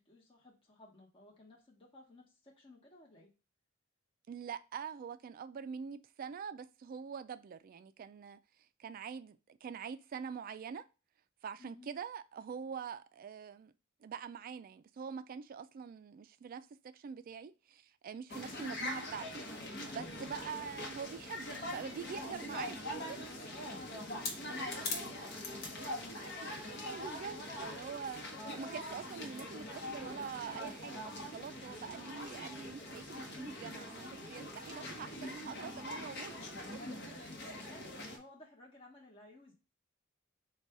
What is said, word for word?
تقولي صاحب صحابنا، فهو كان نفس الدفعة في نفس السكشن وكده والّا إيه؟ لأ، هو كان أكبر منّي بسَنة، بس هو doubler يعني كان كان عايد كان عايد سَنة معيّنة، فعشان اهم. كده هو آمم، بقى معانا يعني، بس هو ما كانش أصلًا مش في نفس الsection بتاعي، آآ مش في نفس المجموعة بتاعتي، بس بقى هو بيحب فبييجي يحضر معانا. بالضبط، اللي هو وما كانش أصلًا من الناس اللي بتحضر ولا أي حاجة أصلًا، خلاص هو بقى ليه قال لي: "أنتِ بقيتِ بتيجي الجامعة، وأنا كنت يستحسن هاحضر المحاضرة زمان وأروح." يعني هو واضح الراجل عمل اللي عليه وز